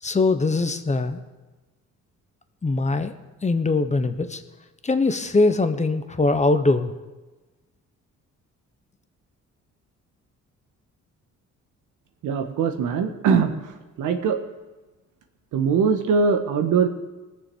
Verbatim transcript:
So this is the my indoor benefits. Can you say something for outdoor? Yeah, of course, man. like uh, the most uh, outdoor